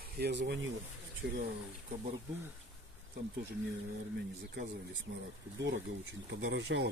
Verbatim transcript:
Я звонил вчера в Кабарду, там тоже мне армяне заказывали смарагду. Дорого очень, подорожало.